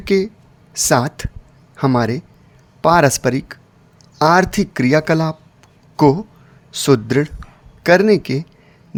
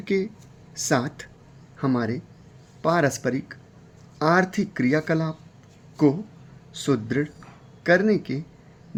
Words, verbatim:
के साथ हमारे पारस्परिक आर्थिक क्रियाकलाप को सुदृढ़ करने के